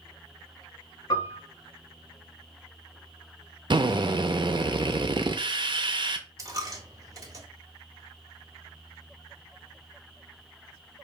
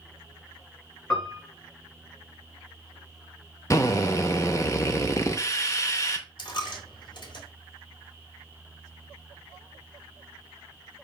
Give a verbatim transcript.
(no speech)